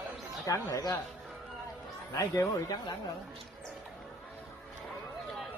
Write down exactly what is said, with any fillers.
Cắn thiệt á. Nãy kêu nó bị cắn đắng rồi.